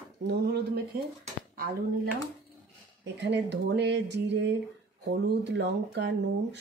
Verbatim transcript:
নুন হলুদ মেখে আলু নিলাম, এখানে ধনে জিরে হলুদ লঙ্কা নুন